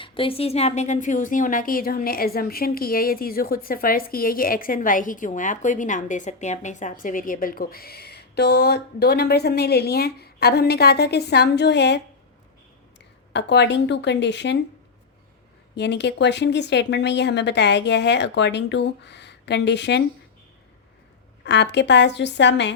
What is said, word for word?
तो इस चीज़ में आपने कंफ्यूज नहीं होना कि ये जो हमने एजम्पशन की है, ये चीज़ जो खुद से फ़र्ज़ की है, ये एक्स एंड वाई ही क्यों है। आप कोई भी नाम दे सकते हैं अपने हिसाब से वेरिएबल को। तो दो नंबर्स हमने ले लिए हैं। अब हमने कहा था कि सम जो है अकॉर्डिंग टू कंडीशन, यानी कि क्वेश्चन की स्टेटमेंट में ये हमें बताया गया है अकॉर्डिंग टू कंडीशन आपके पास जो सम है